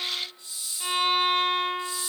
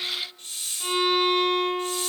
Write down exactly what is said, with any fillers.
(no speech)